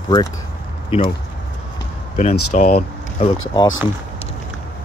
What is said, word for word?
brick, you know, been installed. That looks awesome.